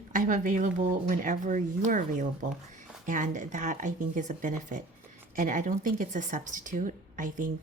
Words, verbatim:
I'm available whenever you are available. And that, I think, is a benefit. And I don't think it's a substitute. I think